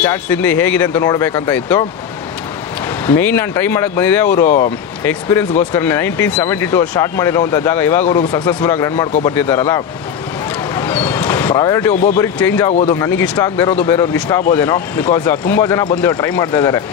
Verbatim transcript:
ಚಾಟ್ಸ್ ತಿಂದು ಹೇಗಿದೆ ಅಂತ ನೋಡಬೇಕಂತ ಇತ್ತು. ಮೇಯ್ನ್ ನಾನು ಟ್ರೈ ಮಾಡೋಕ್ಕೆ ಬಂದಿದೆ ಅವರು ಎಕ್ಸ್ಪೀರಿಯನ್ಸ್ಗೋಸ್ಕರ. ನೈನ್ಟೀನ್ ಸೆವೆಂಟಿ ಟು ಸ್ಟಾರ್ಟ್ ಮಾಡಿರೋವಂಥ ಜಾಗ ಇವಾಗವರೆಗೂ ಸಕ್ಸಸ್ಫುಲ್ಲಾಗಿ ರನ್ ಮಾಡ್ಕೊಬರ್ತಿದ್ದಾರಲ್ಲ. ಪ್ರಯಾರಿಟಿ ಒಬ್ಬೊಬ್ಬರಿಗೆ ಚೇಂಜ್ ಆಗ್ಬೋದು. ನನಗೆ ಇಷ್ಟ ಆಗದೆ ಇರೋದು ಬೇರೆಯವ್ರಿಗೆ ಇಷ್ಟ ಆಗ್ಬೋದೇನೋ, ಬಿಕಾಸ್ ತುಂಬ ಜನ ಬಂದು ಟ್ರೈ ಮಾಡ್ತಾ ಇದ್ದಾರೆ.